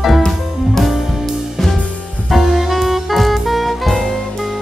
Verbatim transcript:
(no speech)